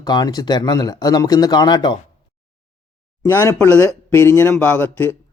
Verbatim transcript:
കാണിച്ചു തരണം എന്നുള്ളത്. അത് നമുക്കിന്ന് കാണാം കേട്ടോ. ഞാനിപ്പോൾ ഉള്ളത് പെരിഞ്ഞനം ഭാഗത്ത്